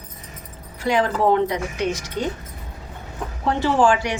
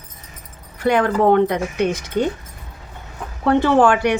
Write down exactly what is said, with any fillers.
Flavour బాగుంటుంది టేస్ట్కి. కొంచెం వాటర్ వేసి